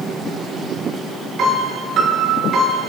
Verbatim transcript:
(no speech)